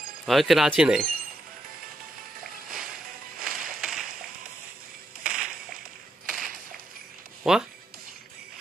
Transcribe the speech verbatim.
把它给拉近嘞。哇！